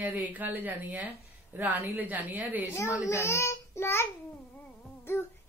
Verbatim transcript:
रेखा ले जानी है, रानी ले जानी है, रेशमा ले जानी है।